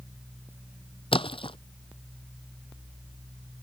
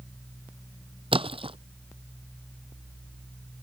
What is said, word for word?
(no speech)